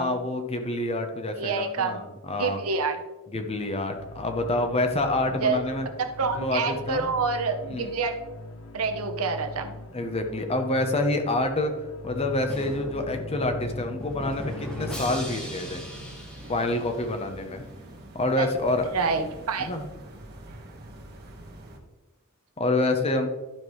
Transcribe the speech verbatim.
हाँ वो Ghibli art कुछ ऐसे एआई आपका का नाम, गिबली हाँ। आर्ट। गिबली आर्ट, अब बताओ वैसा आर्ट बनाने जस्ट में अपना जो प्रॉम्प्ट ऐड आर्टिस्ट था। करो और हम्म। गिबली आर्ट रेडी होके आ रहा था। Exactly exactly. अब वैसा ही आर्ट, मतलब वैसे जो जो एक्चुअल आर्टिस्ट है उनको बनाने में कितने साल बीत गए थे फाइनल कॉपी बनाने में। और वैसे और राइट, है फाइन। ना, और वैसे